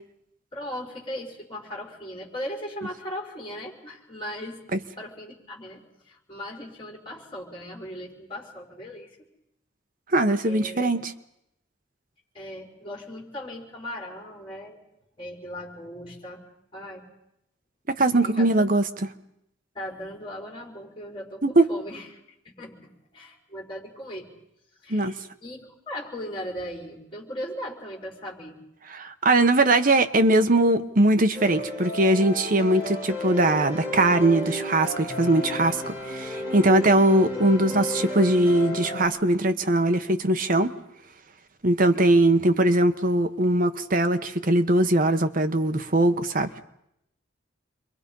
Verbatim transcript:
Pronto, fica isso, fica uma farofinha, né? Poderia ser chamado farofinha, né? Mas, Mas farofinha de carne, né? Mas a gente chama de paçoca, né? Arroz de leite com paçoca, delícia. Ah, deve ser bem diferente. É, gosto muito também de camarão, né? É, de lagosta. Ai, Por acaso nunca fica, comi lagosta? tá dando água na boca e eu já tô com fome. Vontade de comer. Nossa. E como é a culinária daí? Tenho curiosidade também pra saber. Olha, na verdade é, é mesmo muito diferente, porque a gente é muito tipo da, da carne, do churrasco, a gente faz muito churrasco. Então até o- um dos nossos tipos de, de churrasco bem tradicional, ele é feito no chão. Então tem, tem, por exemplo, uma costela que fica ali doze horas ao pé do, do fogo, sabe?